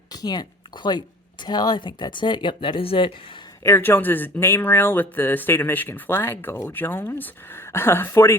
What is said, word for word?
can't quite tell. I think that's it. Yep, that is it. Erik Jones's name rail with the state of Michigan flag. Go Jones. Uh, forty